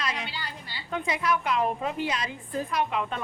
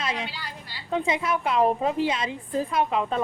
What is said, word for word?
ไม่ได้ใช่ไหมต้องใช้ข้าวเก่าเพราะพี่ยาที่ซื้อข้าวเก่าตลอด